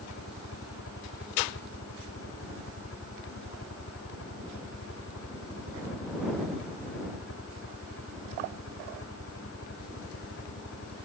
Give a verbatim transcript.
(no speech)